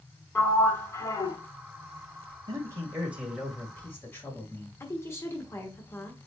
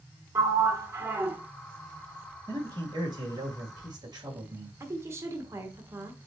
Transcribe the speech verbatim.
Then I became irritated over a piece that troubled me. I think you should inquire, Papa.